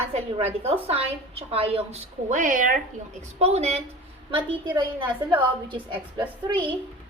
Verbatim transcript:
cancel yung radical sign, tsaka yung square, yung exponent, matitira yung nasa loob, which is x plus three.